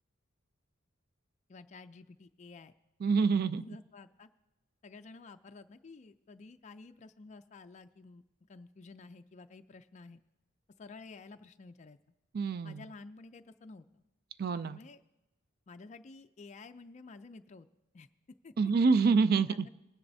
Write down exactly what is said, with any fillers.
किंवा ChatGPT AI जसं आता सगळेजण वापरतात ना, की कधीही काहीही प्रसंग असा आला, की कन्फ्युजन आहे किंवा काही प्रश्न आहे, तर सरळ एआयला प्रश्न विचारायचा. माझ्या हं. लहानपणी काही तसं नव्हतं. हो ना. त्यामुळे माझ्यासाठी एआय म्हणजे माझे मित्र होते. आता